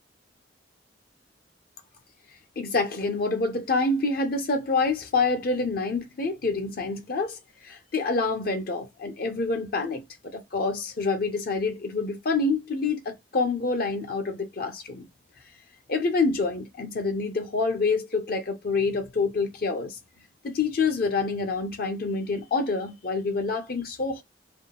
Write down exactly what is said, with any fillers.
Exactly. And what about the time we had the surprise fire drill in ninth grade during science class? The alarm went off and everyone panicked. But of course, Ravi decided it would be funny to lead a Congo line out of the classroom. Everyone joined, and suddenly the hallways looked like a parade of total chaos. The teachers were running around trying to maintain order while we were laughing so